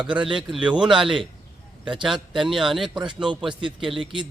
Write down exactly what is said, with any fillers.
अग्रलेख लिहून आले, त्याच्यात त्यांनी अनेक प्रश्न उपस्थित केले की